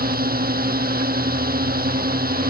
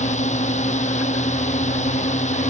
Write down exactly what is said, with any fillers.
(no speech)